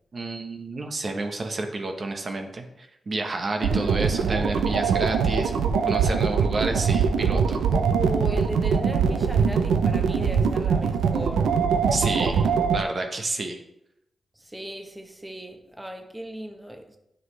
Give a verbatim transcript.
Mm, no sé, me gusta ser piloto, honestamente. Viajar y todo eso, tener millas gratis, conocer nuevos lugares, sí, piloto. Uy, el de tener millas gratis para mí debe ser la mejor. Sí, la verdad que sí. Sí, sí, sí. Ay, qué lindo es.